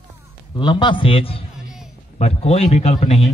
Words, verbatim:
लंबा says, but कोई विकल्प नहीं।